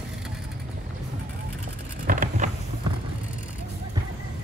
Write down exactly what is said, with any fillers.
(no speech)